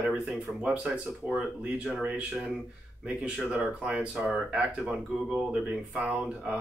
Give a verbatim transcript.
Everything from website support, lead generation, making sure that our clients are active on Google, they're being found. Uh,